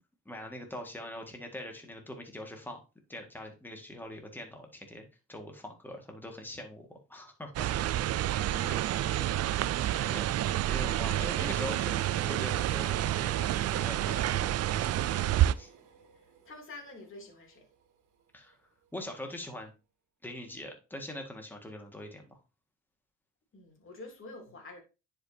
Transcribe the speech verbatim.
买了那个稻香，然后天天带着去那个多媒体教室放电家里那个学校里有个电脑，天天周五放歌，他们都很羡慕我。他们三个你最喜欢谁？我小时候最喜欢林俊杰，但现在可能喜欢周杰伦多一点吧。嗯，我觉得所有华人